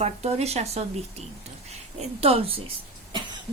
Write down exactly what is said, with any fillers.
factores ya son distintos. Entonces,